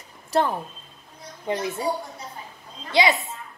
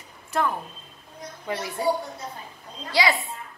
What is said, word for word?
Down. Where is it? Yes.